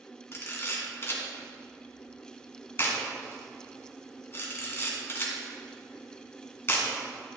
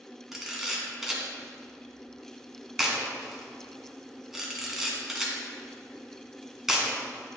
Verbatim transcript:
(no speech)